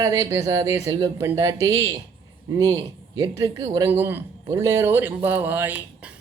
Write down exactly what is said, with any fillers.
பேசாதே பேசாதே செல்வ பெண்டாட்டி, நீ எற்றுக்கு உறங்கும் பொருளேரோர் எம்பாவாய்.